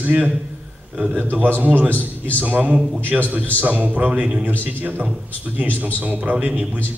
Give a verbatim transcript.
Это возможность и самому участвовать в самоуправлении университетом, в студенческом самоуправлении, быть